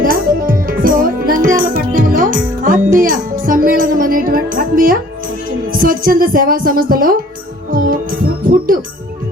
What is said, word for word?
so Nandyal పట్టణంలో ఆత్మీయ సమ్మేళనం అనేటువంటి ఆత్మీయ స్వచ్ఛంద సేవా సంస్థలో ఫుడ్